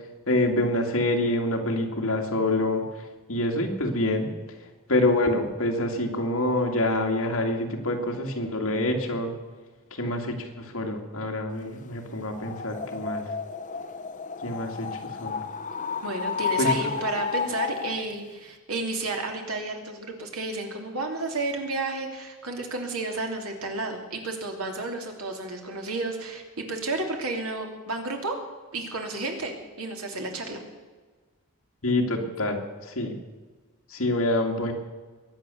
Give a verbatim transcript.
eh, ve una serie, una película solo y eso, y pues bien. Pero bueno, pues así como ya viajar y ese tipo de cosas, si no lo he hecho. ¿Qué más he hecho yo solo? Ahora me, me pongo a pensar, ¿qué más? ¿Qué más he hecho solo? Bueno, tienes Pues ahí para pensar eh, e iniciar. Ahorita hay hartos grupos que dicen como vamos a hacer un viaje con desconocidos a no sé tal lado. Y pues todos van solos o todos son desconocidos. Y pues chévere porque ahí uno va en grupo y conoce gente y uno se hace la charla. y total, sí, sí, voy a, voy.